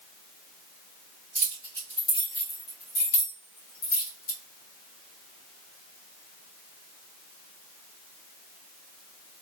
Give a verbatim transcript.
(no speech)